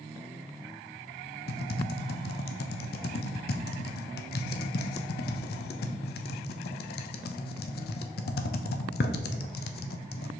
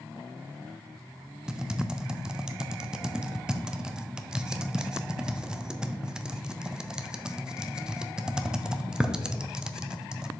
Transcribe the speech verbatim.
(no speech)